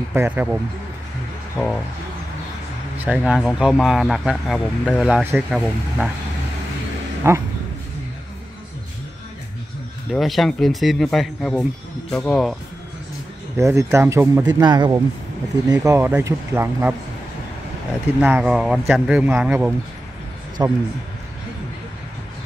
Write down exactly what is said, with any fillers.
แปดครับผมก็ใช้งานของเขามาหนักแล้วครับผมได้เวลาเช็คครับผมนะเอาเดี๋ยวให้ช่างเปลี่ยนซีนกันไปครับผมแล้วก็เดี๋ยวติดตามชมอาทิตย์หน้าครับผมอาทิตย์นี้ก็ได้ชุดหลังครับอาทิตย์หน้าก็วันจันทร์เริ่มงานครับผมซ่อม